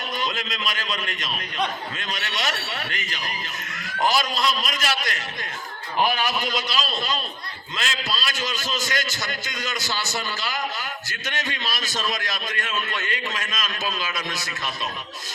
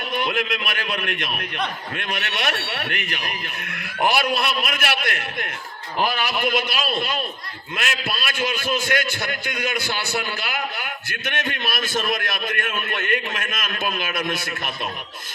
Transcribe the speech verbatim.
बोले मैं मरे पर नहीं जाऊं, मैं मरे पर नहीं जाऊं। और वहां मर जाते हैं। और आपको बताऊं, मैं पांच वर्षों से छत्तीसगढ़ शासन का जितने भी मानसरोवर यात्री हैं उनको एक महीना अनुपम गार्डन में सिखाता हूं।